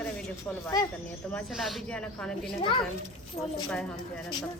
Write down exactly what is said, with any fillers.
Video call बात करनी है। तो माशाल्लाह अभी जो है ना खाने पीने का टाइम हो चुका है, हम जो है ना सब